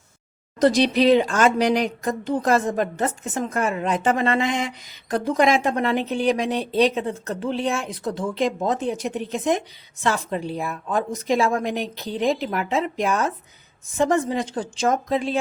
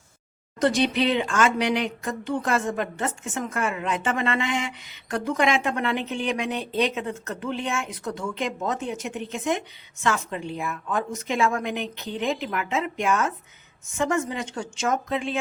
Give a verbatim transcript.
तो जी फिर आज मैंने कद्दू का ज़बरदस्त किस्म का रायता बनाना है। कद्दू का रायता बनाने के लिए मैंने एक अदद कद्दू लिया, इसको धो के बहुत ही अच्छे तरीके से साफ़ कर लिया। और उसके अलावा मैंने खीरे, टमाटर, प्याज, सब्ज़ मिर्च को चॉप कर लिया।